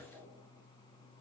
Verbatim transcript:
(no speech)